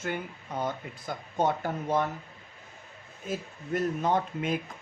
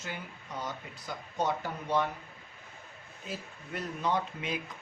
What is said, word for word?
string or it's a cotton one, it will not make